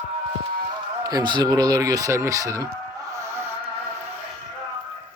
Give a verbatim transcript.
Hem size buraları göstermek istedim.